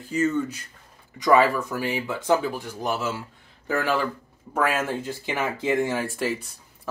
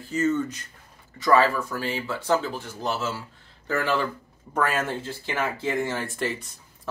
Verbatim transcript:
huge driver for me, but some people just love them. They're another brand that you just cannot get in the United States